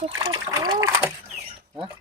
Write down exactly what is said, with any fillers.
Ha?